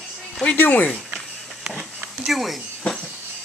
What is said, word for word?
What are you doing? What are you doing?